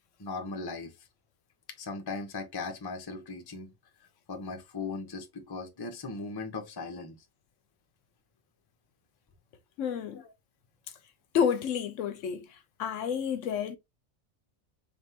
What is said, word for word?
normal life. Sometimes I catch myself reaching for my phone just because there's a moment of silence. Hmm. Totally, totally. I read